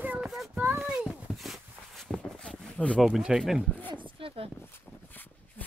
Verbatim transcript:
There was a vine. Oh, they've all been taken in? Yes, clever.